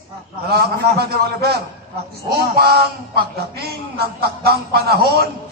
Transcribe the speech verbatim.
Nalaman ba ni Oliver? Upang pagdating ng takdang panahon,